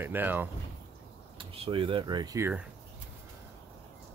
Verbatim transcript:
Right now, I'll show you that right here.